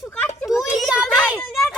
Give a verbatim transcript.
তুই যাবে